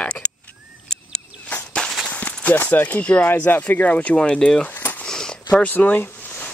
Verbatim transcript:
back. Just uh, keep your eyes out, figure out what you want to do. Personally,